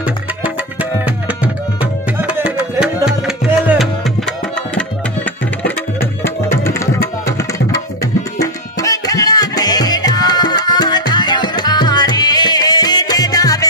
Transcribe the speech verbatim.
(no speech)